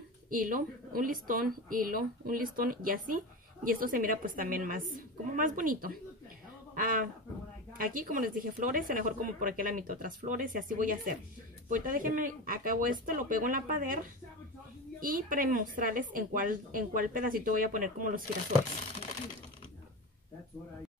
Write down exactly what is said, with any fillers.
hilo, un listón, hilo, un listón y así. Y esto se mira pues también más, como más bonito. Ah, aquí como les dije flores, a lo mejor como por aquí la mitad otras flores y así voy a hacer. Ahorita déjenme, acabo esto, lo pego en la pader y para mostrarles en cuál, en cuál pedacito voy a poner como los girasoles.